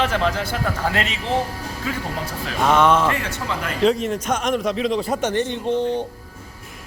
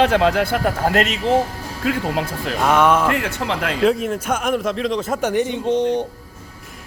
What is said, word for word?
하자마자 샷다 다 내리고 그렇게 도망쳤어요. 아, 그러니까 천만다행이에요. 여기는 차 안으로 다 밀어넣고 샷다 내리고